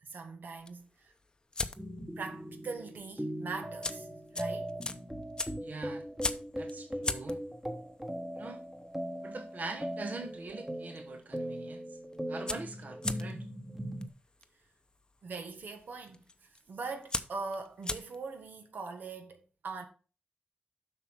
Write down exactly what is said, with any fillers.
Sometimes practicality matters, right? Yeah, that's true. No, but the planet doesn't really care about convenience. Carbon is carbon, right? Very fair point. But uh, before we call it art